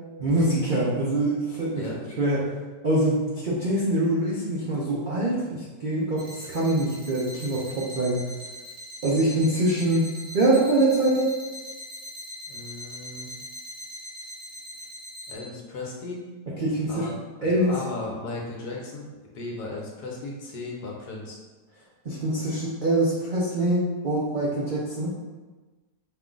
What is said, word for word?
Musiker. Also für, Ja. für also ich glaube, Jason Derulo ist nicht mal so alt. Ich glaube, das kann nicht der King of Pop sein. Also ich bin zwischen. Wer hat mal der zweite? Ähm, Elvis Presley. Okay, ich bin zwischen A, Elvis. A war Michael Jackson, B war Elvis Presley, C war Prince. Ich bin zwischen Elvis Presley und Michael Jackson.